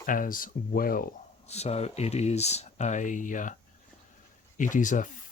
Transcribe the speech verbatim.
as well. So it is a uh, it is a